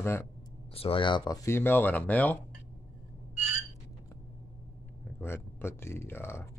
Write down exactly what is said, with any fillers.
So I have a female and a male. Go ahead and put the uh,